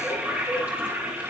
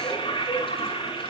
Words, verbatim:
(no speech)